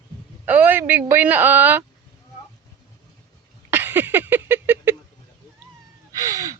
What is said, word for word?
Oy, big boy na ah.